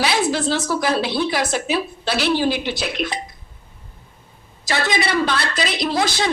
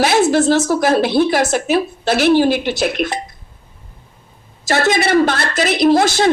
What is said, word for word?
मैं इस बिजनेस को कर, नहीं कर सकती हूँ, again you need to check it. चौथी, अगर हम बात करें इमोशन